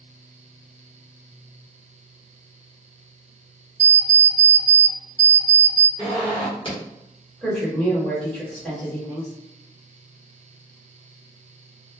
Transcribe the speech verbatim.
Gertrude knew where Dietrich spent his evenings.